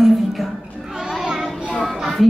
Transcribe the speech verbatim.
Significa?